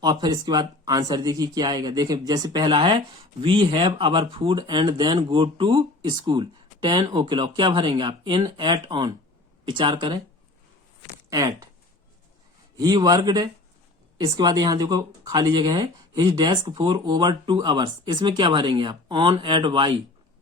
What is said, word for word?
और फिर इसके बाद आंसर देखिए क्या आएगा। देखिए जैसे पहला है we have our food and then go to school ten O clock, क्या भरेंगे आप, इन, एट, ऑन, विचार करें, एट। ही वर्कड, इसके बाद यहां देखो खाली जगह है, his desk for over two hours, इसमें क्या भरेंगे आप, ऑन, एट, वाई,